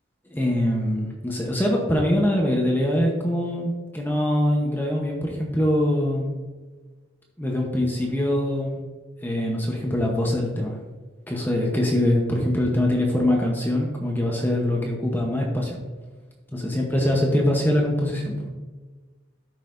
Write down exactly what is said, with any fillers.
Em, no sé, o sea, pa- para mí una debilidad es como que no grabemos bien, por ejemplo, desde un principio, eh, no sé, por ejemplo, las voces del tema. Que, eso es- que si, por ejemplo, el tema tiene forma de canción, como que va a ser lo que ocupa más espacio. Entonces siempre se va a sentir vacía la composición, po.